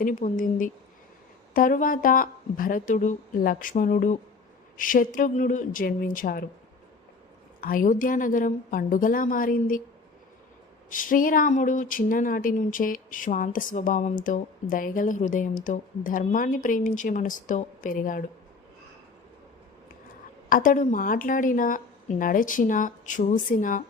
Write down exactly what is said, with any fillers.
శక్తిని పొందింది. తరువాత భరతుడు, లక్ష్మణుడు, శత్రుఘ్నుడు జన్మించారు. అయోధ్య నగరం పండుగలా మారింది. శ్రీరాముడు చిన్ననాటి నుంచే శాంత స్వభావంతో, దయగల హృదయంతో, ధర్మాన్ని ప్రేమించే మనసుతో పెరిగాడు. అతడు మాట్లాడినా, నడిచినా, చూసినా